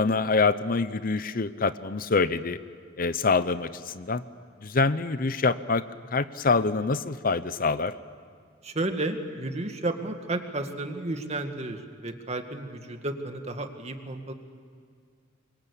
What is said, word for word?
Bana hayatıma yürüyüşü katmamı söyledi, eee, sağlığım açısından. Düzenli yürüyüş yapmak kalp sağlığına nasıl fayda sağlar? Şöyle, yürüyüş yapmak kalp kaslarını güçlendirir ve kalbin vücuda kanı daha iyi pompalar.